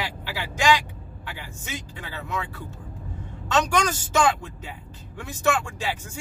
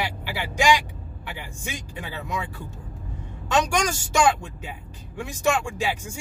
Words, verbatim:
I got Dak, I got Zeke, and I got Amari Cooper. I'm going to start with Dak. Let me start with Dak. Since